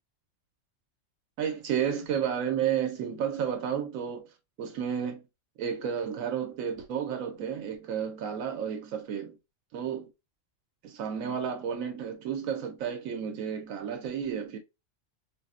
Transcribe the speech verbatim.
भाई चेस के बारे में सिंपल सा बताऊं तो उसमें एक घर होते दो घर होते हैं, एक काला और एक सफेद। तो सामने वाला अपोनेंट चूज कर सकता है कि मुझे काला चाहिए या फिर